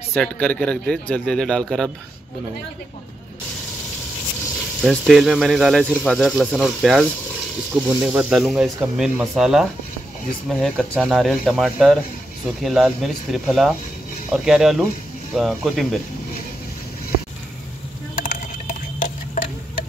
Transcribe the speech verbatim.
Set करके रख दे, जल्दी जल्दी डालकर अब बनाऊंगा। फ्रेंड्स तेल में मैंने डाला है सिर्फ अदरक लहसुन और प्याज। इसको भूनने के बाद डालूंगा इसका मेन मसाला, जिसमें है कच्चा नारियल, टमाटर, सूखी लाल मिर्च, त्रिफला और क्या रे आलू, कोथिंबीर।